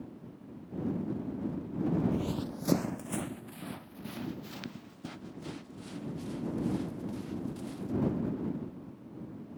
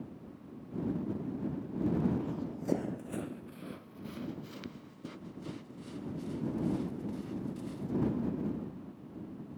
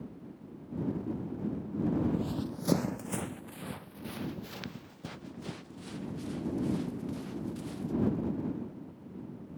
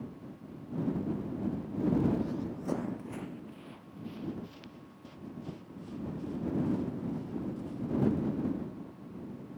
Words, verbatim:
(no speech)